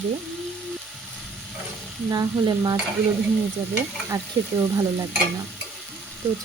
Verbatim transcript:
না হলে মাছগুলো ভেঙে যাবে আর খেতেও ভালো লাগবে না।